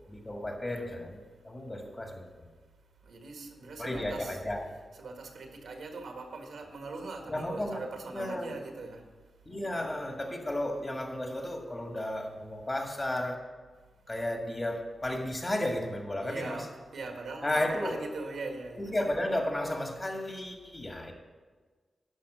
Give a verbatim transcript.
di kabupaten misalnya, kamu nggak suka sebetulnya. Jadi sebenarnya sebatas, aja. sebatas kritik aja tuh nggak apa-apa, misalnya mengeluh lah, tapi nggak sampai personal ya. aja gitu ya. Iya, tapi kalau yang aku nggak suka tuh kalau udah ngomong kasar, kayak dia paling bisa aja gitu main bola kan ya, mas? Iya, padahal nah, itu gitu, ya, ya. Iya, padahal nggak pernah sama sekali, ya.